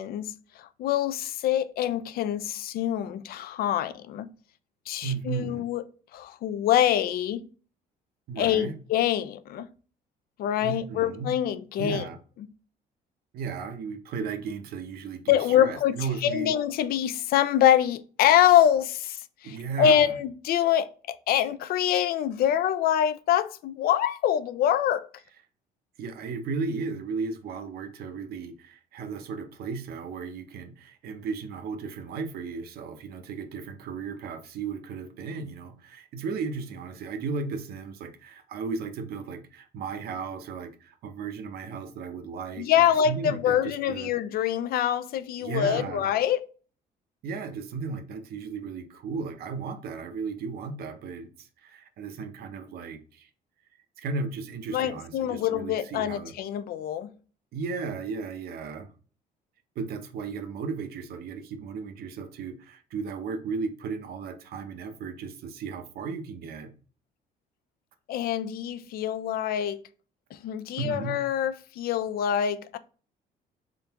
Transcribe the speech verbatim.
will sit and consume time Mhm. to play a Right. game, right? We're Mhm. playing a game. Yeah. Yeah, you would play that game to usually That we're de-stress. I know with me pretending to be somebody else Yeah. and doing and creating their life, that's wild work. Yeah, it really is. It really is wild work to really have that sort of play style where you can envision a whole different life for yourself, you know, take a different career path, see what it could have been, you know. It's really interesting, honestly. I do like The Sims. Like, I always like to build like my house or like a version of my house that I would like, you Yeah, know, like something the like that just version of to your dream house, if you would, Yeah. right? Yeah, just something like that's usually really cool. Like, I want that. I really do want that, but it's at the same kind of like it's kind of just interesting, Might honestly, seem a just to little really bit see how unattainable. Yeah, yeah, yeah. But that's why you gotta motivate yourself. You gotta keep motivating yourself to do that work, really put in all that time and effort just to see how far you can get. And do you feel like do you Mhm. ever feel like, uh